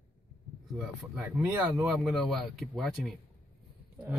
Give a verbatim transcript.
So, like me, I know I'm gonna uh, keep watching it.